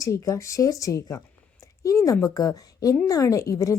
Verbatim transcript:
ചെയ്യുക, ഷെയർ ചെയ്യുക. ഇനി നമുക്ക് എന്താണ് ഇവരിൽ